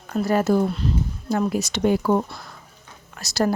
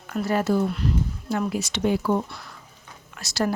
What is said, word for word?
ಅಂದರೆ ಅದು ನಮ್ಗೆ ಎಷ್ಟು ಬೇಕೋ ಅಷ್ಟನ್ನು